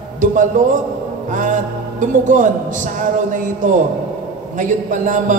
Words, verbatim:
dumalo at tumugon sa araw na ito. Ngayon pa lamang